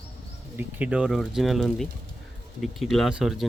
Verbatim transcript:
Dicky door original ఉంది, dicky glass original.